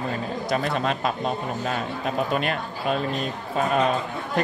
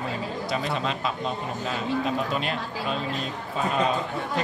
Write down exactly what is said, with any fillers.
มือเนี่ยจะไม่สามารถปรับรอบพัดลมได้แต่พอตัวเนี้ยเรามี